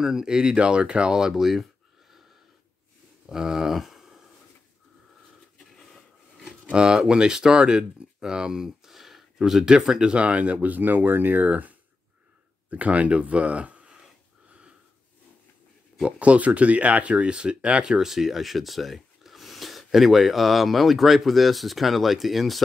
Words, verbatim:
one hundred eighty dollar cowl, I believe. Uh, uh, when they started, um, there was a different design that was nowhere near the kind of, uh, well, closer to the accuracy, accuracy, I should say. Anyway, uh, my only gripe with this is kind of like the inside.